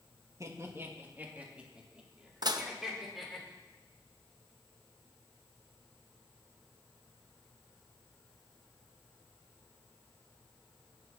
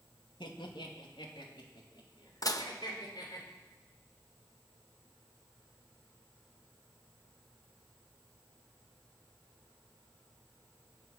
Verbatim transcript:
(no speech)